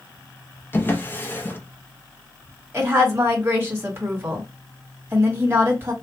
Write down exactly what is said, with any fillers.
It has my gracious approval. And then he nodded